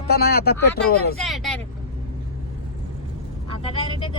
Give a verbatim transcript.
आता नाही, आता पेट्रोल डायरेक्ट आता डायरेक्ट